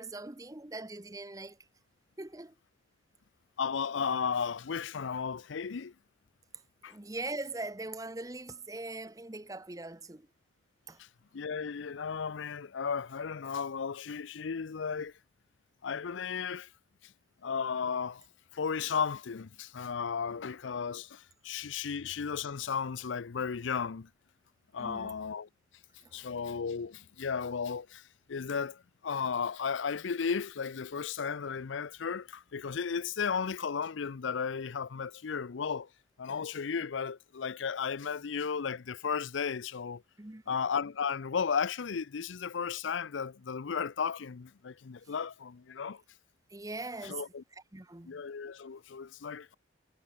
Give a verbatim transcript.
Something that you didn't like. About uh, which one about Haiti? Yes, uh, the one that lives um, in the capital too. Yeah, yeah, yeah. No, I mean, uh, I don't know. Well, she she is like, I believe, uh, forty something. Uh, because she, she she doesn't sound like very young. Hmm. Um, so yeah, well, is that uh, I, I believe like the first time that I met her, because it, it's the only Colombian that I have met here. Well, and also you, but like I, I met you like the first day. So uh, and, and well, actually, this is the first time that, that we are talking like in the platform, you know. Yes, So I know. yeah, yeah. So so it's like